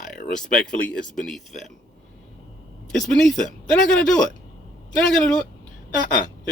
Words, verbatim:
I, respectfully, it's beneath them. It's beneath them. They're not going to do it. They're not going to do it. Uh-uh.